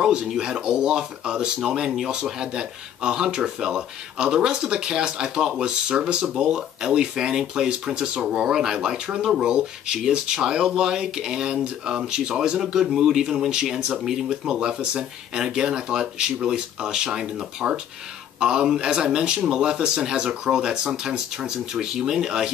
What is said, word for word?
Frozen. You had Olaf uh, the snowman, and you also had that uh, hunter fella. Uh, the rest of the cast I thought was serviceable. Ellie Fanning plays Princess Aurora, and I liked her in the role. She is childlike, and um, she's always in a good mood, even when she ends up meeting with Maleficent. And again, I thought she really uh, shined in the part. Um, as I mentioned, Maleficent has a crow that sometimes turns into a human. Uh, he